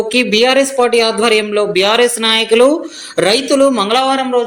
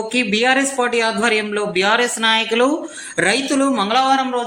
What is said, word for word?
BRS party ఆధ్వర్యంలో BRS నాయకులు రైతులు మంగళవారం రోజు